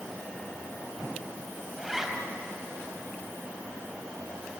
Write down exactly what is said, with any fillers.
(no speech)